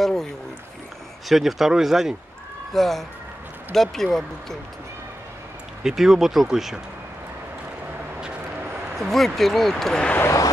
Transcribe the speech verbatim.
Здоровье будет. Сегодня второй за день? Да. До пива бутылки. И пиво бутылку еще? Выпил утром.